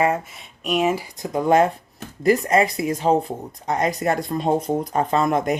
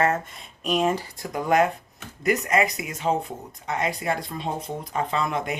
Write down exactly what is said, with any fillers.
and to the left. This actually is Whole Foods. I actually got this from Whole Foods. I found out they